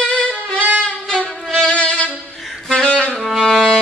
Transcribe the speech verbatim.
(no speech)